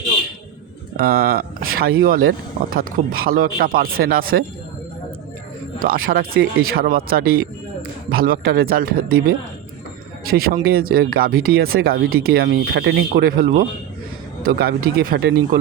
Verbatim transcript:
শাহিওয়ালের, অর্থাৎ খুব ভালো একটা পার্সেন্ট আছে। তো আশা রাখছি এই ষাঁড় বাচ্চাটি ভালো একটা রেজাল্ট দিবে। সেই সঙ্গে যে গাভীটি আছে, গাভীটিকে আমি ফ্যাটেনিং করে ফেলবো। তো গাভীটিকে ফ্যাটেনিং করলে